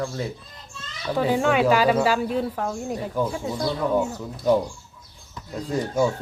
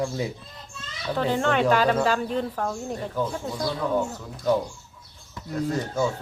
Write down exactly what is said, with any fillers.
กับเหล็กตัวน้อยๆตาดำๆยืนเฝ้าอยู่นี่ก็แค่จะเศร้าๆเนาะ